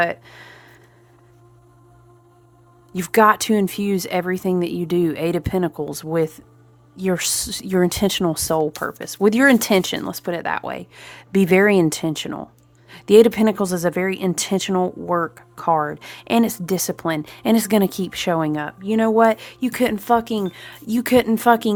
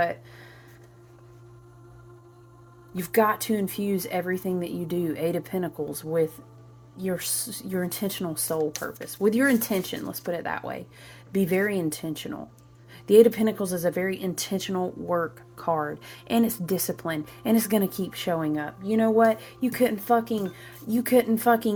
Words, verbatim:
But you've got to infuse everything that you do, Eight of Pentacles, with your your intentional soul purpose. With your intention, let's put it that way. Be very intentional. The Eight of Pentacles is a very intentional work card, and it's discipline, and it's going to keep showing up. You know what? You couldn't fucking, you couldn't fucking